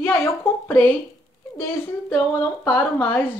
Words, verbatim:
E aí eu comprei e desde então eu não paro mais